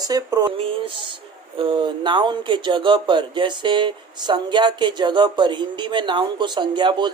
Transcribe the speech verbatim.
ऐसे pronoun means noun के जगह पर, जैसे संज्ञा के जगह पर, हिंदी में नाउन को संज्ञा बोल